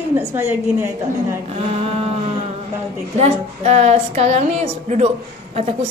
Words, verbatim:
Nak sembahyang gini I tak ada lagi. Ah. Uh, sekarang ni duduk atas kursi.